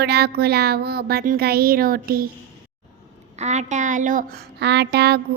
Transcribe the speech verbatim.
थोड़ा खुलाओ बन गई रोटी। आटा लो आटा